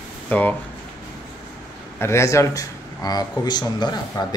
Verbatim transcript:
তো রেজাল্ট খুবই সুন্দর, আপনারা